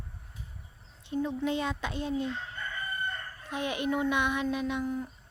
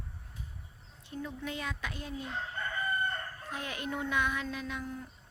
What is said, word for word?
Hinog na yata yan eh. Kaya inunahan na ng